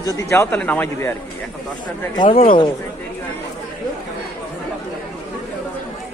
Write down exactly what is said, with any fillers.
যদি যাও তাহলে নামাই দিবে আর কি। এখন দশটার জায়গায়